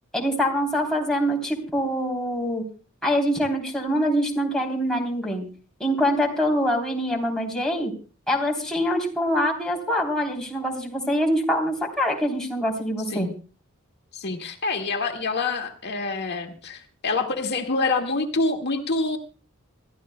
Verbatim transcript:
Eles estavam só fazendo tipo. Aí a gente é amigo de todo mundo, a gente não quer eliminar ninguém. Enquanto a Tolu, a Winnie e a Mama Jay, elas tinham tipo um lado e elas falavam: olha, a gente não gosta de você e a gente fala na sua cara que a gente não gosta de você. Sim. Sim. É, e ela, e ela, é, ela, por exemplo, era muito, muito